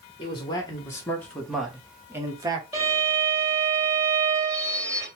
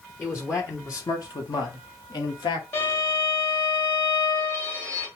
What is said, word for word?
It was wet and besmirched with mud, and in fact,